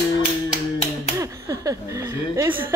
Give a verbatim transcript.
Ahí sí.